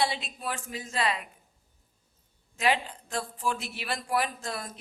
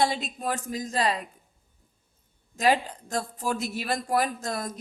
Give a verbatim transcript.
analytic modes मिल जाएगा that the for the given point the